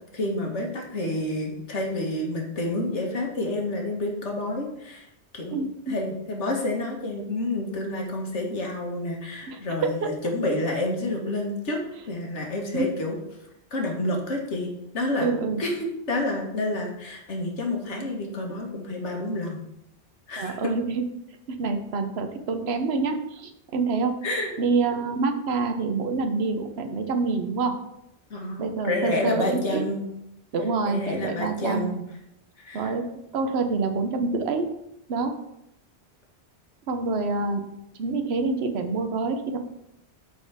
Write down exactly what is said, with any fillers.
Khi mà bế tắc thì thay vì mình tìm hướng giải pháp thì em lại đi bên coi bói, kiểu thầy thầy bói sẽ nói cho em "Ừm, tương lai con sẽ giàu nè, rồi là chuẩn bị là em sẽ được lên chức nè, là em sẽ kiểu có động lực á chị." Đó là đó là đó là em nghĩ trong một tháng em đi coi bói cũng phải ba bốn lần. Trời ơi, này toàn sở thích tốn kém thôi nhá. Em thấy không? Đi uh, massage thì mỗi lần đi cũng phải mấy trăm nghìn đúng không? Ờ, Bây giờ rẻ sơ rẻ là sơ ba trăm, đúng rồi, rẻ rẻ rẻ là ba ba trăm. trăm Rồi tốt hơn thì là bốn trăm rưỡi đó. Xong rồi uh, chính vì thế nên chị phải mua gói khi nào